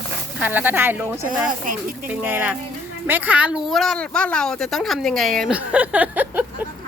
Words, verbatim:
หั่นแล้วก็ได้ลงใช่ไหมเป็นไงล่ะแม่ค้ารู้แล้วว่าเราจะต้องทำยังไง